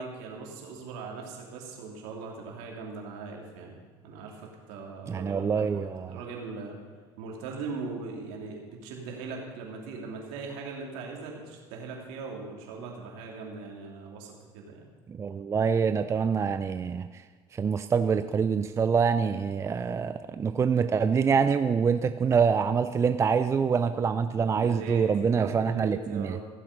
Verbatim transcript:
يعني بص اصبر على نفسك بس وان شاء الله هتبقى حاجه جامده، انا عارف يعني، انا عارفك انت يعني والله ملت- آه، راجل ملتزم، ويعني بتشد حيلك لما تي... لما تلاقي حاجه اللي انت عايزها بتشد حيلك فيها، وان شاء الله هتبقى حاجه جامده يعني، انا واثق في كده يعني. والله نتمنى يعني في المستقبل القريب ان شاء الله يعني آه، نكون متقابلين يعني، وانت تكون عملت اللي انت عايزه وانا اكون عملت اللي انا يا عايزه، ريت وربنا يا يوفقنا احنا ريت الاتنين يا يعني. رب.